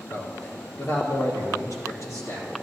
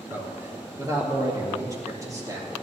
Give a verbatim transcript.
without more area to get to stack.